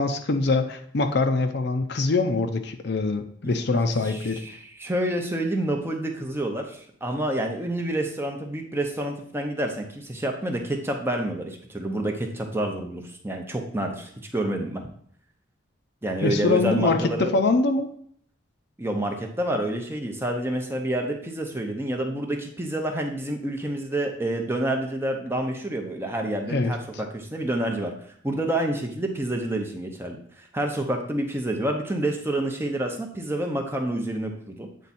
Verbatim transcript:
sıkınca makarnaya falan kızıyor mu oradaki e, restoran sahipleri? Şöyle söyleyeyim, Napoli'de kızıyorlar ama yani ünlü bir restoranta, büyük bir restoranta falan gidersen kimse şey yapmıyor da ketçap vermiyorlar hiçbir türlü. Burada ketçaplar bulursun. Yani çok nadir. Hiç görmedim ben. Yani öyle özel Restoranda, markette markaları falan da mı? yok, markette var, öyle şey değil. Sadece mesela bir yerde pizza söyledin ya da buradaki pizzalar hani bizim ülkemizde e, dönerciler daha meşhur ya, böyle her yerde, her Evet. sokak köşesinde bir dönerci var. Burada da aynı şekilde pizzacılar için geçerli. Her sokakta bir pizzacı var. Bütün restoranın şeyleri aslında pizza ve makarna üzerine kurulu.